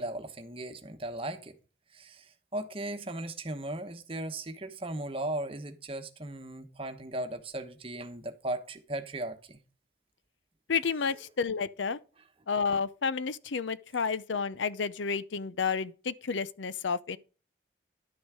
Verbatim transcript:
level of engagement. I like it. Okay, feminist humor. Is there a secret formula or is it just um, pointing out absurdity in the patri- patriarchy? Pretty much the latter. Uh, feminist humor thrives on exaggerating the ridiculousness of it,